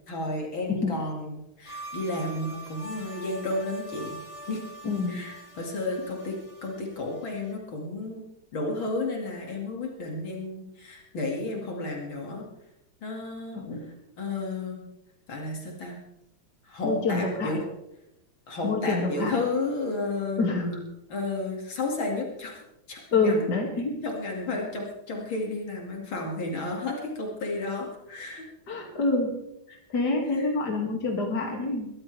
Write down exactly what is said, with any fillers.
Thời em còn đi làm cũng gian đơn lắm chị. Ừ. Hồi xưa công ty công ty cũ của em nó cũng đủ thứ nên là em mới quyết định em nghỉ, em không làm nữa. Nó uh, gọi là sao ta, hỗn tạp nhiều hỗn tạp nhiều thứ uh, uh, xấu xa nhất trong trong ừ, ngành đấy. trong ngành trong trong khi đi làm văn phòng thì nó hết cái công ty đó. Ừ, thế thế mới gọi là môi trường độc hại đấy.